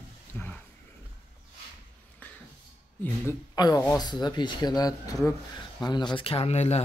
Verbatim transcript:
Endi oyoq ostida pechkalar turib, mana bunaqasi karnaylar